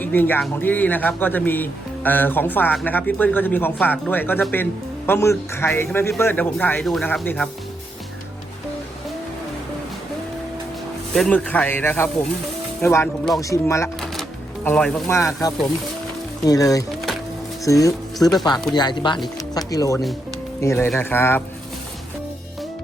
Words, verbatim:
อีกหนึ่งอย่างของที่นี่นะครับก็จะมีเอ่อของฝากนะครับพี่เปิ้ลก็จะมีของฝากด้วยก็จะเป็นปลาหมึกไข่ใช่ไหมพี่เปิ้ลเดี๋ยวผมถ่ายให้ดูนะครับนี่ครับเป็นหมึกไข่นะครับผมเมื่อวานผมลองชิมมาละอร่อยมากๆครับผมนี่เลยซื้อซื้อไปฝากคุณยายที่บ้านอีกสักกิโลนึงนี่เลยนะครับ